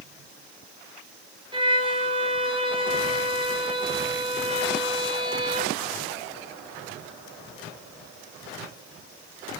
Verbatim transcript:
(no speech)